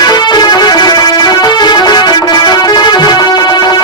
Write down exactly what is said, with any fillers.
(no speech)